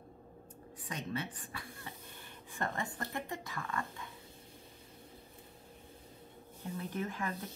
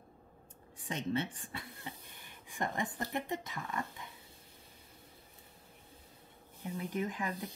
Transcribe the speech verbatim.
segments. So let's look at the top. And we do have the